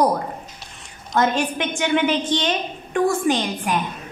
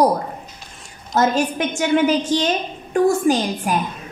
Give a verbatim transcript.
Four. और इस picture में देखिए टू स्नेल्स हैं।